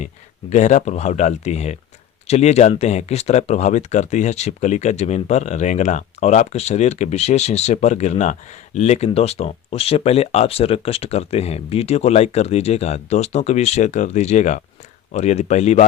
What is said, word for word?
गहरा प्रभाव डालती है। चलिए जानते हैं किस तरह प्रभावित करती है छिपकली का जमीन पर रेंगना और आपके शरीर के विशेष हिस्से पर गिरना। लेकिन दोस्तों उससे पहले आपसे रिक्वेस्ट करते हैं वीडियो को लाइक कर दीजिएगा, दोस्तों को भी शेयर कर दीजिएगा और यदि पहली बार